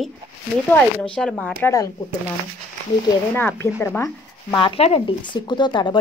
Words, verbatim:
మీతో ఐదు నిమిషాలు మాట్లాడాలనుకుంటున్నాను. మీకేమైనా అభ్యంతరమా? మాట్లాడండి. సిగ్గుతో తడబడి